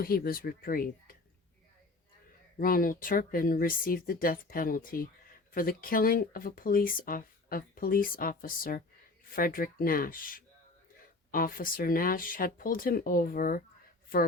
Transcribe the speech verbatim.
he was reprieved. Ronald Turpin received the death penalty for the killing of a police of, of police officer Frederick Nash. Officer Nash had pulled him over for